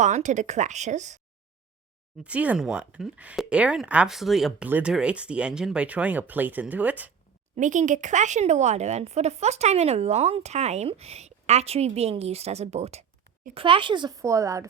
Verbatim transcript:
on to the crashes. In Season one, Eren absolutely obliterates the engine by throwing a plate into it, making it crash in the water, and for the first time in a long time, actually being used as a boat. It crashes a four out of